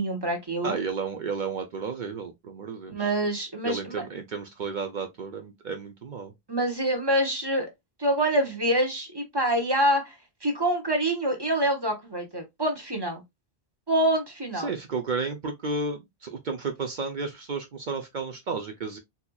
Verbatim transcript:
para Ah, aquilo, ele é um, ele é um ator horrível, por amor de Deus. mas, Ele, mas, em, ma- term- em termos de qualidade de ator, é, muito- é muito mau. mas, eh, mas eh, tu agora vês e pá, e há, ficou um carinho, ele é o Doc Vader, ponto final, ponto Sim, final. ficou carinho porque o tempo foi passando e as pessoas começaram a ficar nostálgicas.